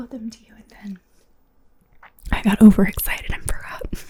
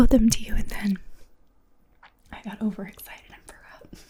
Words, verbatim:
them to you, and then I got overexcited and forgot.